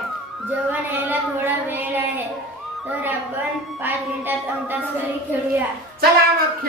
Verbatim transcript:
जेवण यायला थोडा वेळ आहे, तर आपण पाच मिनिटात अंताक्षरी खेळूया. चला.